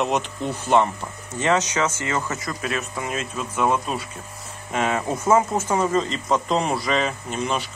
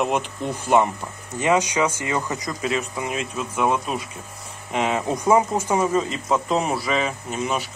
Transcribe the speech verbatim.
Вот уф-лампа. Я сейчас ее хочу переустановить вот за латушки. Уф-лампу установлю и потом уже немножко